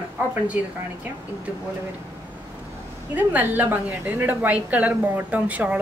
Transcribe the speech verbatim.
Open ചെയ്ത് കാണിക്കാം. ഇതുപോലെ വരും. ഇതും നല്ല ഭംഗിയായിട്ട്. ഇതിൻ്റെ വൈറ്റ് കളർ ബോട്ടം ഷോൾ